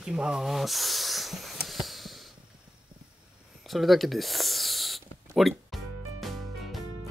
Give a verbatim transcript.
いきます。それだけです。終わり。